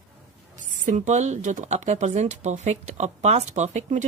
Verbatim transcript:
simple जो तो आपका प्रेजेंट परफेक्ट और पास्ट परफेक्ट में जो